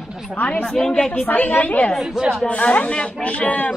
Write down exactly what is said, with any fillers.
Ares yenge gidiyor.